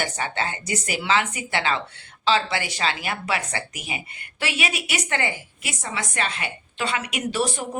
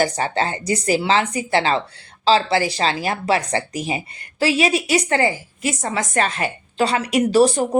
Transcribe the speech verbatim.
दर्शाता है, जिससे मानसिक तनाव और परेशानियां बढ़ सकती हैं। तो यदि इस तरह की समस्या है तो हम इन दोषों को